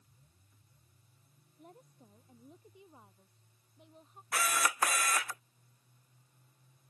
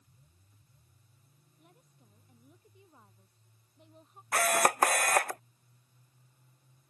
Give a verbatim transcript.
Let us go and look at the arrivals. They will hop.